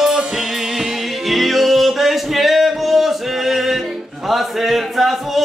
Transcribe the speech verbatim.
I odejść nie może, a serca zło.